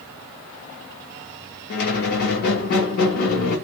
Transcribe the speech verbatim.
(no speech)